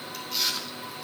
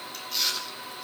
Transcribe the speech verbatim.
(no speech)